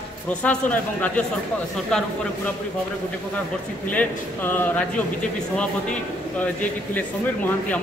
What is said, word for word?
प्रशासन एवं राज्य सरकार उपर पूरापूरी भाव में गोटे प्रकार बर्षी थे राज्य बीजेपी सभापति जे कि समीर महांती।